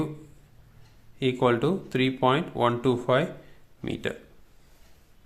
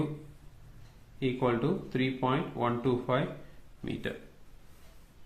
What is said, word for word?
equal to three point one two five meter.